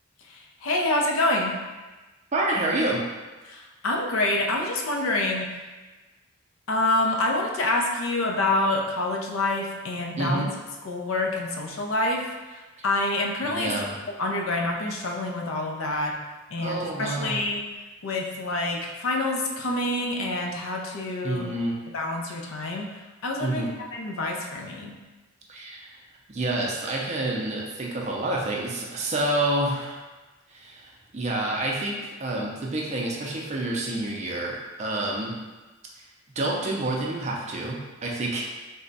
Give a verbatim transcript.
Hey, how's it going? Fine, how are you? I'm great. I was just wondering, um, I wanted to ask you about college life and Mm-hmm. balancing schoolwork and social life. I am currently a Yeah. senior undergrad and I've been struggling with all of that, and Oh, wow. especially with like finals coming and how to Mm-hmm. balance your time. I was wondering if Mm-hmm. you have any advice for me. Yes, I can think of a lot of things. So, yeah, I think um, the big thing, especially for your senior year, um, don't do more than you have to. I think